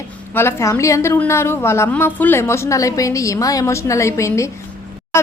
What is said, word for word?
వాళ్ళ ఫ్యామిలీ అందరూ ఉన్నారు, వాళ్ళ అమ్మ ఫుల్ ఎమోషనల్ అయిపోయింది, ఈమె ఎమోషనల్ అయిపోయింది.